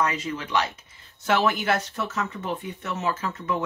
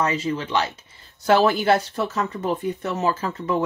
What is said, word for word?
as you would like. So I want you guys to feel comfortable. If you feel more comfortable with